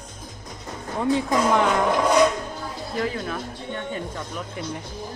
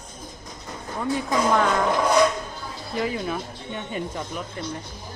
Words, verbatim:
โอ้มีคนมาเยอะอยู่เนาะเนี่ยเห็นจอดรถเต็มเลย